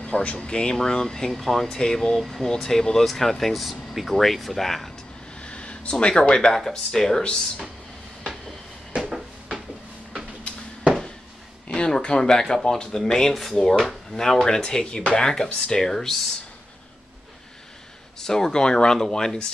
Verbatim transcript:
partial game room, ping pong table, pool table, those kind of things would be great for that. So we'll make our way back upstairs. And we're coming back up onto the main floor. Now we're going to take you back upstairs. So we're going around the winding